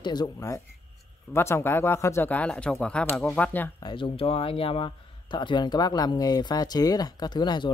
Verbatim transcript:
tiện dụng đấy. Vắt xong cái quá khất ra cái lại cho quả khác vào có vắt nhá. Đấy, dùng cho anh em thợ thuyền các bác làm nghề pha chế này các thứ này rồi